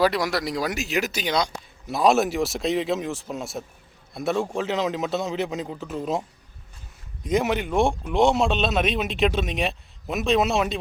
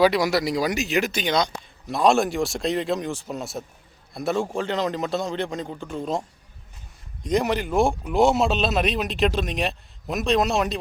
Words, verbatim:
வாட்டி வந்து நீங்கள் வண்டி எடுத்திங்கன்னா நாலு அஞ்சு வருஷம் கை வைக்காமல் யூஸ் பண்ணலாம் சார். அந்தளவுக்கு குவாலிட்டியான வண்டி மட்டும் தான் வீடியோ பண்ணி கொடுத்துட்ருக்குறோம். இதே மாதிரி லோ லோ மாடலில் நிறைய வண்டி கேட்டிருந்தீங்க. ஒன் பை ஒன்னாக வண்டி